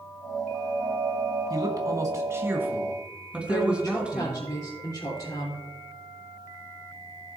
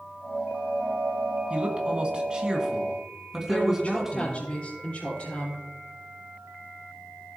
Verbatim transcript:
He looked almost cheerful, but there, there was about him... tragedies in Choptown.